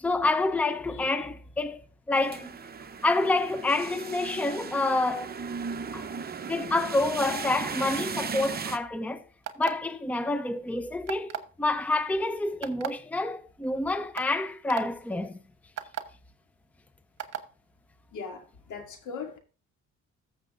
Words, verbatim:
So I would like to end it like I would like to end this session uh, with a proverb that money supports happiness, but it never replaces it. Ma- happiness is emotional, human, and priceless. Yeah, that's good.